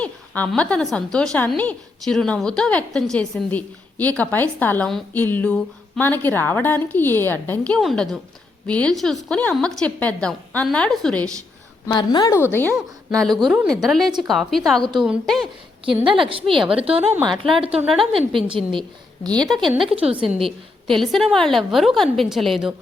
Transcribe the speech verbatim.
అమ్మ తన సంతోషాన్ని చిరునవ్వుతో వ్యక్తం చేసింది. ఇకపై స్థలం, ఇల్లు మనకి రావడానికి ఏ అడ్డంకి ఉండదు. వీలు చూసుకుని అమ్మకి చెప్పేద్దాం అన్నాడు సురేష్. మర్నాడు ఉదయం నలుగురు నిద్రలేచి కాఫీ తాగుతూ ఉంటే కింద లక్ష్మి ఎవరితోనో మాట్లాడుతుండడం వినిపించింది. గీత కిందకి చూసింది. తెలిసిన వాళ్ళెవ్వరూ కనిపించలేదు.